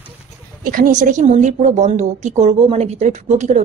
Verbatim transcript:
এখানে এসে দেখি মন্দির পুরো বন্ধ, কি করব, মানে ভেতরে ঢুকবো কি করে